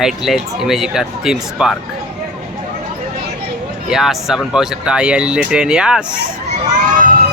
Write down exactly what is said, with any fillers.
लाईटलेस Imagica themes park. यास आपण पाहू शकता आलेली ट्रेन. यास